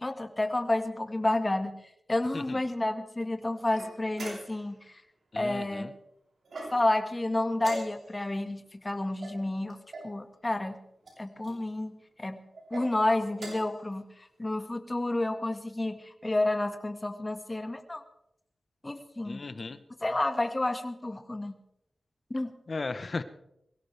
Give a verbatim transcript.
Eu tô até com a voz um pouco embargada. Eu não imaginava que seria tão fácil pra ele, assim, Uhum. eh, falar que não daria pra ele ficar longe de mim. Eu, tipo, cara, é por mim, é por nós, entendeu? Para o para o meu futuro eu conseguir melhorar a nossa condição financeira, mas não. Enfim, Uhum. sei lá, vai que eu acho um turco, né? Hum. É.